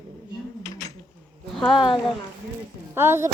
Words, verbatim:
Hazır. Hazır